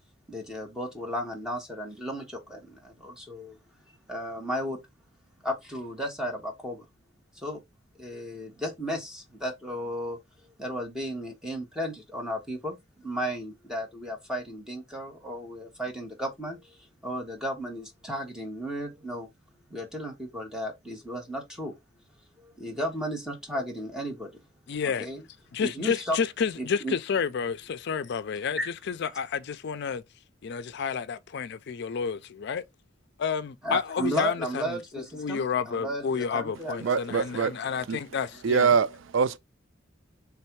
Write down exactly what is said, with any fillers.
that uh, both Wulang and Nasser and Longchok and, and also uh, Maiwut up to that side of Akoba. So uh, that mess that uh, that was being implanted on our people, mind that we are fighting Dinka or we are fighting the government or the government is targeting Nuer. No, we are telling people that this was not true. The government is not targeting anybody. Yeah, okay? just just stop, just because just because sorry, bro. So, sorry, brother. Yeah, just because I, I just want to you know just highlight that point of who your loyalty, right? Um, I, obviously I understand all your other all your other points, but, and, but, and, but, and, and I think that's yeah. Also,